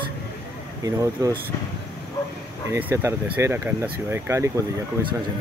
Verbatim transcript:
Y nosotros en este atardecer acá en la ciudad de Cali, cuando ya comienzan a encender